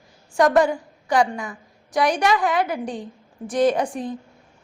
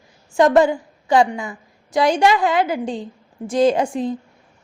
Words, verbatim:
ਸਬਰ ਕਰਨਾ ਚਾਹੀਦਾ ਹੈ ਡੰਡੀ। ਜੇ ਅਸੀਂ